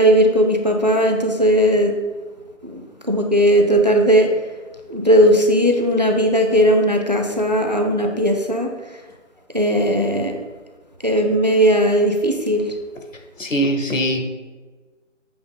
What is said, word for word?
vivir con mis papás, entonces como que tratar de reducir una vida que era una casa a una pieza eh, es media difícil. Sí, sí.